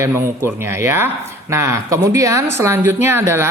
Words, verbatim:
mengukurnya ya. Nah, kemudian selanjutnya adalah